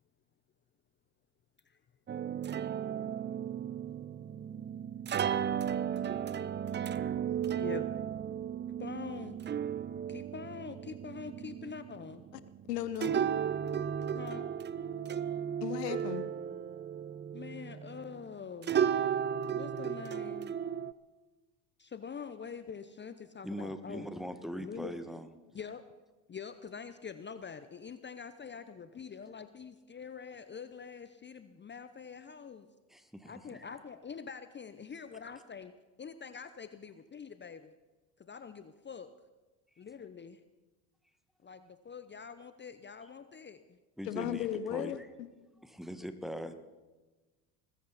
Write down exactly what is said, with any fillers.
No, no. What happened? Man, uh, what's her name? Siobhan waved at Shanti talking You must, about, you must want the replays on. Yep, yep, because I ain't scared of nobody. And anything I say, I can repeat it. Unlike these scary ass, ugly ass, shitty mouth ass hoes. I can, I can, anybody can hear what I say. Anything I say can be repeated, baby. Because I don't give a fuck. Literally. Like the fuck, y'all want that? Y'all want that? We just need to pray. Let's just buy it.